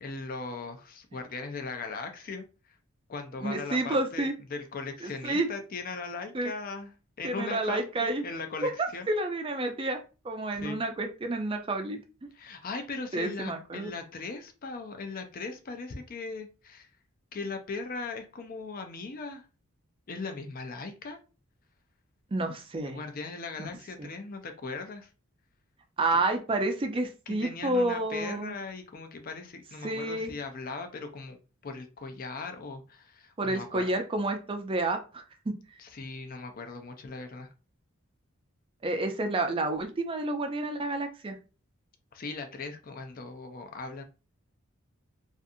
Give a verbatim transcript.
en los Guardianes de la Galaxia, cuando van a la Sí, pues parte sí, del coleccionista, sí, tienen a sí. Laika en Tiene una la laica parte ahí. en la Sí, colección. la tiene metida como en Sí. una cuestión, en una jaulita. Ay, pero si Sí, en sí me la, en acuerdo. la tres, Pao, en la tres parece que, que la perra es como amiga. ¿Es la misma Laika? No Los sé, Guardianes de la no Galaxia sé. tres, ¿no te acuerdas? Que, Ay, parece que que sí, tenían una po. perra y como que parece, no me acuerdo si Sí, hablaba, pero como por el collar o, o por no me el acuerdo. collar como estos de App. Sí, no me acuerdo mucho, la verdad. E- Esa es la, la última de los Guardianes de la Galaxia. Sí, la tres cuando habla